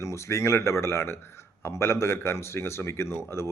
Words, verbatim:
മുസ്ലിങ്ങളുടെ ഇടപെടലാണ്. അമ്പലം തകർക്കാൻ മുസ്ലിങ്ങൾ ശ്രമിക്കുന്നു. അതുപോലെ